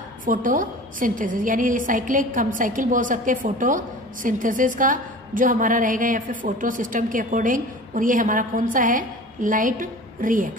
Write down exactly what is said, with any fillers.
Photosynthesis, यानी recycling हम cycle बोल सकते हैं फोटोसिंथेसिस का, जो हमारा रहेगा यहाँ पे फोटो सिस्टम के अकॉर्डिंग, और ये हमारा कौन सा है, लाइट रिएक्शन।